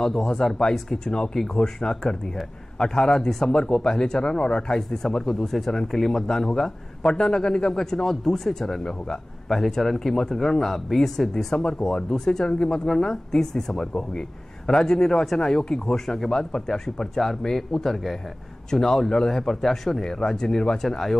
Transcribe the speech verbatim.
दो हज़ार बाईस के चुनाव की घोषणा कर दी है। अठारह दिसंबर को पहले चरण और अट्ठाईस दिसंबर को दूसरे चरण के लिए मतदान होगा। पटना नगर निगम का चुनाव दूसरे चरण में होगा। पहले चरण की मतगणना बीस दिसंबर को और दूसरे चरण की मतगणना तीस दिसंबर को होगी। राज्य निर्वाचन आयोग की घोषणा के बाद प्रत्याशी प्रचार में उतर गए हैं। चुनाव लड़ रहे प्रत्याशियों ने राज्य निर्वाचन आयोग